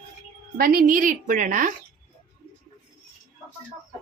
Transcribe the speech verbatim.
ಬನ್ನಿ ನೀರು ಇಟ್ಬಿಡೋಣ.